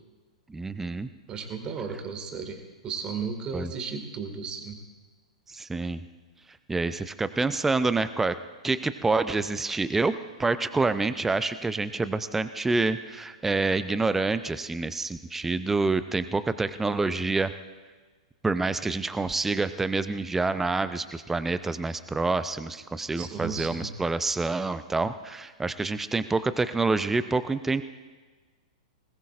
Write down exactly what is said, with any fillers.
Uhum. Eu acho muito da hora aquela série. Eu só nunca Pois. assisti tudo, assim. Sim. E aí você fica pensando, né, qual- o que que pode existir. Eu, particularmente, acho que a gente é bastante é, ignorante, assim, nesse sentido. Tem pouca tecnologia, por mais que a gente consiga até mesmo enviar naves para os planetas mais próximos, que consigam Sim, fazer uma sim. exploração e tal. Eu acho que a gente tem pouca tecnologia e pouco entendimento